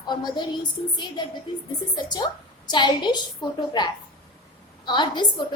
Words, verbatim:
or mother used to say that this is, this is such a childish photograph, or this photo